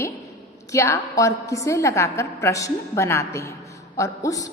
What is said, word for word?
क्या और किसे लगाकर प्रश्न बनाते हैं और उस